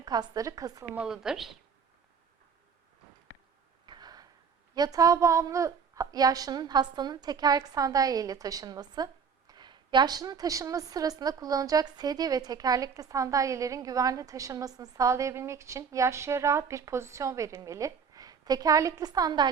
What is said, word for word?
kasları kasılmalıdır. Yatağa bağımlı yaşlının hastanın tekerlekli sandalye ile taşınması. Yaşlının taşınması sırasında kullanılacak sedye ve tekerlekli sandalyelerin güvenli taşınmasını sağlayabilmek için yaşlıya rahat bir pozisyon verilmeli. Tekerlekli sandalye